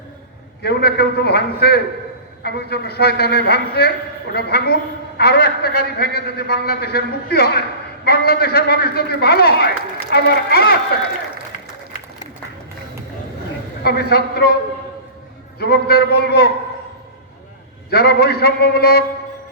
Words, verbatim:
কেউ না কেউ তো ভাঙছে, এবং জন্য শয়তানে ভাঙছে, ওটা ভাঙুক। আরো একটা গাড়ি ভেঙে যদি বাংলাদেশের মুক্তি হয়, বাংলাদেশের মানুষ যদি ভালো হয়, আমার আর একটা গাড়ি। আমি ছাত্র যুবকদের বলবো, যারা বৈষম্যমূলক